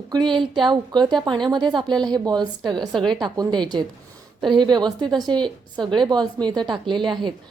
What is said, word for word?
उकळी येईल त्या उकळत्या पाण्यामध्येच आपल्याला हे बॉल्स सगळे टाकून द्यायचे आहेत. तर हे व्यवस्थित असे सगळे बॉल्स मी इथं टाकलेले आहेत